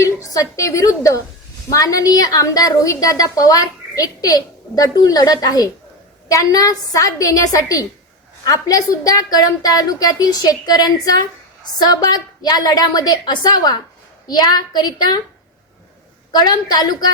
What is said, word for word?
सत्तेविरुद्ध माननीय आमदार रोहितदादा पवार एकटे दटून लढत आहे। त्यांना साथ देण्यासाठी आपल्या सुद्धा कळंब तालुक्यातील शेतकऱ्यांचा सहभाग या लढ्यामध्ये असावा, याकरिता कळंब तालुका